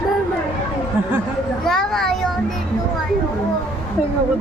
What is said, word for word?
Mama, ayaw dito. Ayaw.